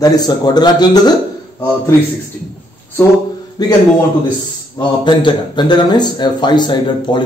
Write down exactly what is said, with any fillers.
That is a quadrilateral into the uh, three sixty. So we can move on to this uh, pentagon. Pentagon means a five-sided polygon.